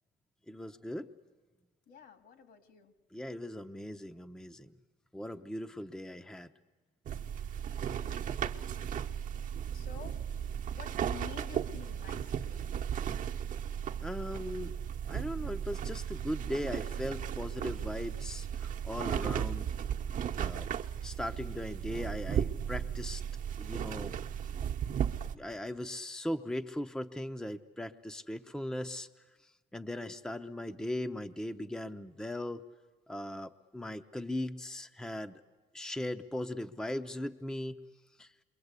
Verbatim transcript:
It was good. Yeah, what about you? Yeah, it was amazing, amazing. What a beautiful day I had. So, what made you feel nice today? Um, I don't know. It was just a good day. I felt positive vibes all around. Uh, starting the day, I, I practiced. You know, I, I was so grateful for things. I practiced gratefulness, and then I started my day. My day began well. Uh, my colleagues had shared positive vibes with me.